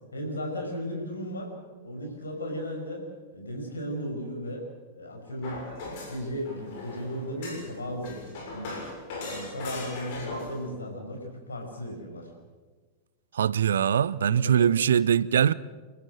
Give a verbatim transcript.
Hem zaten şöyle bir durum var. Oradaki klaplar genelde deniz kenarında oluyor ve atıyorum gece yolda değil de bazı köpük partisi veriyorlar. Hadi ya, ben hiç öyle bir şeye denk gelmedim.